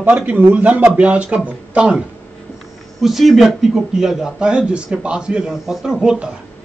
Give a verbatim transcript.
पर कि मूलधन व ब्याज का भुगतान उसी व्यक्ति को किया जाता है जिसके पास ये ऋण पत्र होता है।